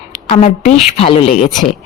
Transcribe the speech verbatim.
আমার বেশ ভালো লেগেছে।